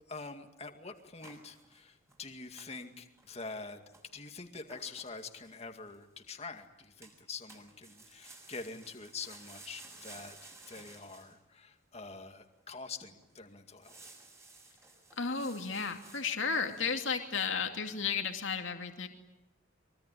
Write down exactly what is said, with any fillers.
Um, at what point do you think that, do you think that exercise can ever detract? Do you think that someone can get into it so much that they are uh, costing their mental health? Oh yeah, for sure. There's like the there's the negative side of everything.